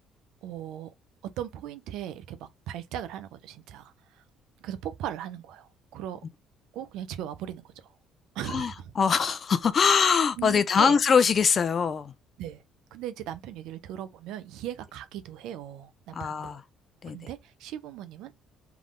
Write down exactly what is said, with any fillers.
어 어떤 포인트에 이렇게 막 발작을 하는 거죠 진짜. 그래서 폭발을 하는 거예요. 음. 그러고 그냥 집에 와 버리는 거죠. 아. 아 되게 근데 당황스러우시겠어요. 네. 근데 이제 남편 얘기를 들어보면 이해가 가기도 해요 남편도. 아 네네. 근데 시부모님은